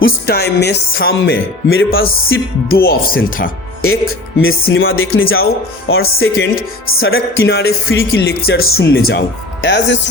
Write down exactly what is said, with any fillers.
उस टाइम में शाम में मेरे पास सिर्फ दो ऑप्शन था, एक मैं सिनेमा देखने जाऊँ और सेकेंड सड़क किनारे फ्री की लेक्चर सुनने जाऊँ। As a